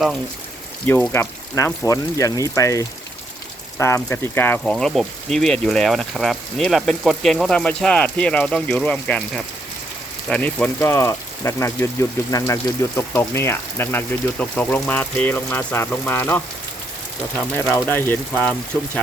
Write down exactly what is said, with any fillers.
ต้องอยู่กับน้ำฝนอย่างนี้ไปตามกติกาของระบบนิเวศอยู่แล้วนะครับนี่แหละเป็นกฎเกณฑ์ของธรรมชาติที่เราต้องอยู่ร่วมกันครับตอนนี้ฝนก็หนักหนักหยุดหยุดหยุดหนักหนักหยุดหยุดตกตกเนี่ยหนักหนักหยุดหยุดตกตกลงมาเทลงมาสาดลงมาเนาะจะทำให้เราได้เห็นความชุ่มฉ่ำ